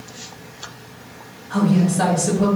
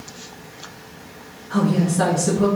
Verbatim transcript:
Oh yes, I suppose